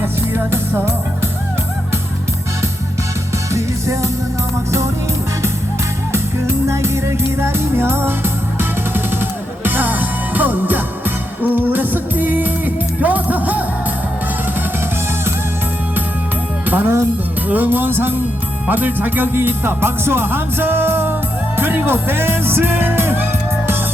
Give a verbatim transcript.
싫어졌어. 쉴새 없는 음악 소리 끝나기를 기다리며 나 혼자 울었었지. 요토 많은 응원상 받을 자격이 있다. 박수와 함성 그리고 댄스.